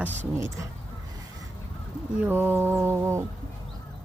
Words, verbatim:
같습니다. 요